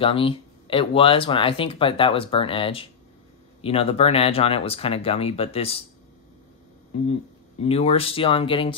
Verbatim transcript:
gummy. It was when I think, but that was burnt edge. You know, the burnt edge on it was kind of gummy, but this n newer steel I'm getting